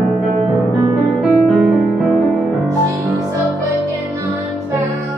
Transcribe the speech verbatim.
(no speech)